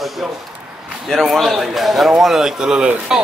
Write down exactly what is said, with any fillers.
They don't want it like that. They don't want it like the little...